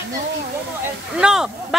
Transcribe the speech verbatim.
No.